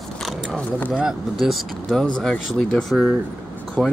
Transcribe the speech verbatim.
Oh, look at that. The disc does actually differ quite